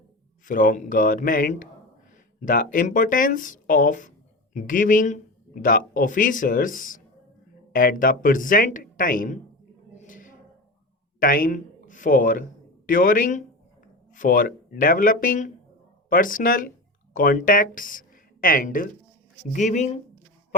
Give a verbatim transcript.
from government, the importance of giving the officers at the present time time for touring, for developing personal contacts and giving